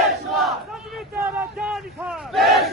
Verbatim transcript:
(no speech)